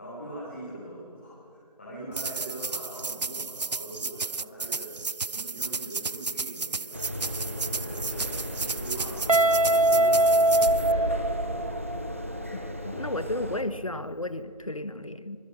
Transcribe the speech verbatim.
然后规划自己怎么做好，反正一般来说，把好很多好都是它的营销的游戏里面。那我觉得我也需要逻辑推理能力。